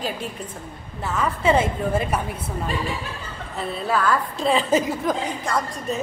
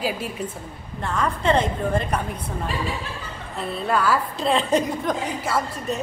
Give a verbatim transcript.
எப்படி இருக்குன்னு சொல்லுங்க. இந்த ஆஃப்டர் ஐப்ரோ வேற காமிக்க சொன்னாங்க, அதனால ஆஃப்டர் ஐப்ரோ காமிச்சிட்டு